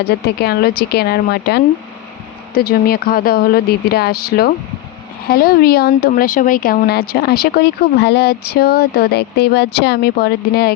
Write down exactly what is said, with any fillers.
বাজার থেকে আনলো চিকেন আর মাটন। তো জমিয়ে খাওয়া দাওয়া হলো, দিদিরা আসলো। হ্যালো রিয়ন, তোমরা সবাই কেমন আছো? আশা করি খুব ভালো আছো। তো দেখতেই পাচ্ছ আমি পরের দিনের